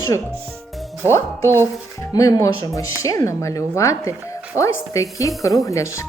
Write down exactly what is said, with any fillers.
Жук готов. Ми можемо ще намалювати ось такі кругляшки.